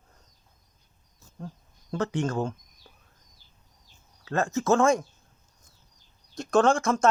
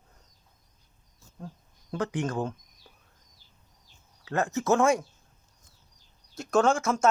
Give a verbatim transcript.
นี่ปลาตีนครับผมและจิโก้น้อยจิโก้น้อยก็ทำตา